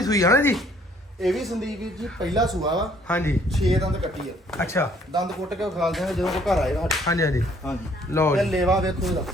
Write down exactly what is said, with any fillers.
ਸੂਈ ਹੈ ਨਾ ਜੀ ਇਹ ਵੀ ਸੰਦੀਪ ਵੀਰ ਜੀ ਪਹਿਲਾ ਸੂਆ ਵਾ ਹਾਂਜੀ ਛੇ ਦੰਦ ਕੱਟੀ ਆ ਅੱਛਾ ਦੰਦ ਕੁੱਟ ਕੇ ਖਾਲ ਦਿਆਂਗੇ ਜਦੋਂ ਕੋ ਘਰ ਆਏਗਾ ਹਾਂਜੀ ਹਾਂਜੀ ਹਾਂਜੀ ਲਓ ਜੀ ਲੇਵਾ ਵੇਖੋ ਇਹਦਾ